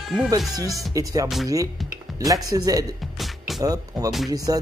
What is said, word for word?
Move axe six et de faire bouger l'axe Z. Hop, on va bouger ça